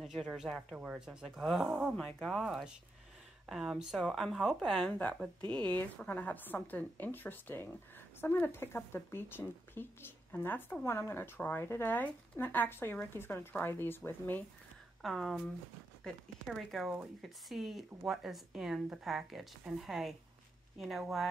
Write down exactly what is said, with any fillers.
the jitters afterwards. I was like, oh my gosh. Um, so I'm hoping that with these, we're going to have something interesting. So I'm going to pick up the Beach and Peach, and that's the one I'm going to try today. And actually, Ricky's going to try these with me. Um, but here we go. You could see what is in the package. And hey, you know what?